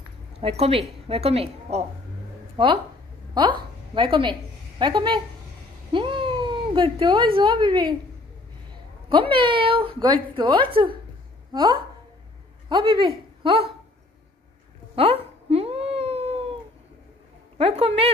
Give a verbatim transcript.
Vai comer, vai comer, ó. Ó, ó, vai comer, vai comer. Hum, gostoso, ó, bebê. Comeu, gostoso. Ó, ó, bebê, ó. Ó, hum. Vai comer.